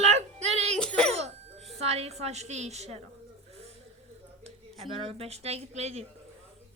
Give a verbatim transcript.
Lan nereye gitti bu? Sarı saçlı işler o. Hemen o beşten gitmeliyim.